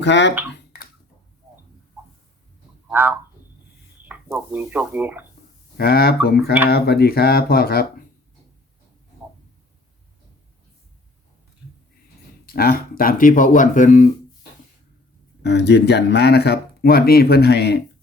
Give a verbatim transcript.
ครับเอาโชคดีโชคดีครับผมครับสวัสดีครับพ่อครับอ่ะตามที่พ่ออ้วนเพิ่นยืนยันมานะครับงวดนี้เพิ่นให้